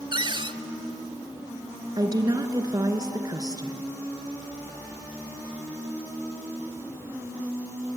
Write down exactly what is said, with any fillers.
I do not advise the custom.